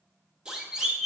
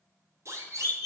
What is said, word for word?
(no speech)